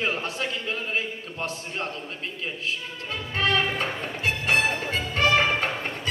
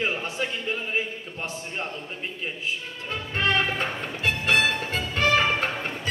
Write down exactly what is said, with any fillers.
La sa che che passi via, non mi